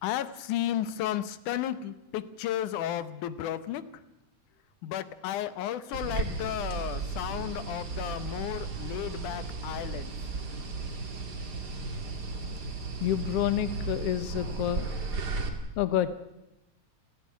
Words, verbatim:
I have seen some stunning pictures of Dubrovnik, but I also like the sound of the more laid back islands. Dubrovnik is a, per- oh god.